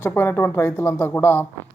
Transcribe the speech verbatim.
నష్టపోయినటువంటి రైతులంతా కూడా